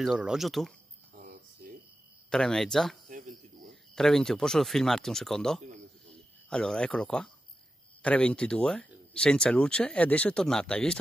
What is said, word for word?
L'orologio tu? Uh, sì. tre e mezza? tre e ventidue. tre e ventidue, posso filmarti un secondo? Sì, un secondo. Allora, eccolo qua. tre e ventidue, senza luce, e adesso è tornata, hai visto?